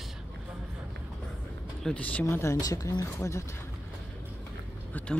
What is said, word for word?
Люди с чемоданчиками ходят. Потом